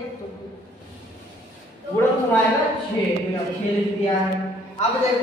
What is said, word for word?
गुणक सुनाएगा छह, तो छह लिख दिया है। अब देखो